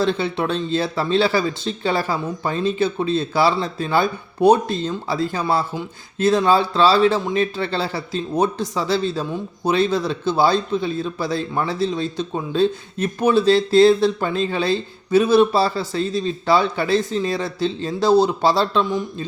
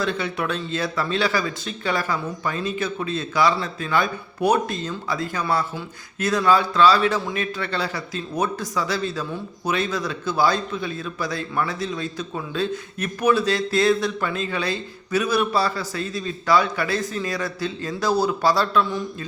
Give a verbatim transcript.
அவர்கள் தொடங்கிய தமிழக வெற்றி கழகமும் பயணிக்கக்கூடிய காரணத்தினால் போட்டியும் அதிகமாகும். இதனால் திராவிட முன்னேற்ற கழகத்தின் ஓட்டு சதவீதமும் குறைவதற்கு வாய்ப்புகள் இருப்பதை மனதில் வைத்துக்கொண்டு இப்பொழுதே தேர்தல் பணிகளை விறுவிறுப்பாக செய்துவிட்டால் கடைசி நேரத்தில் எந்த ஒரு பதற்றமும்